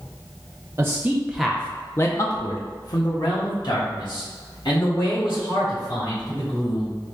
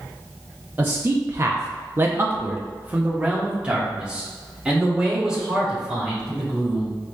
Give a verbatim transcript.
A steep path led upward from the realm of darkness, and the way was hard to find in the gloom.